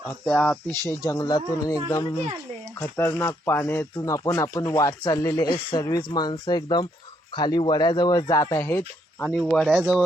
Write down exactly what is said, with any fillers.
त्या अतिशय जंगलातून एकदम खतरनाक पाण्यातून आपण आपण वाट चाललेली आहे. सर्वच माणसं एकदम खाली वड्याजवळ जात आहेत आणि वड्याजवळ